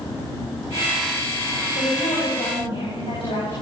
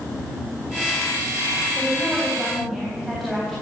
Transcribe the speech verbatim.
The return was done here in that direction.